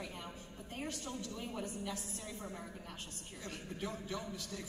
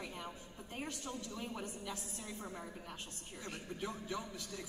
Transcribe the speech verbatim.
right now, but they are still doing what is necessary for American national security. Yeah, but, but don't don't mistake